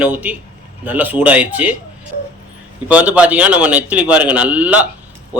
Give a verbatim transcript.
ஊற்றி நல்லா சூடாயிடுச்சு. இப்போ வந்து பார்த்தீங்கன்னா நம்ம நெத்திலி பாருங்கள் நல்லா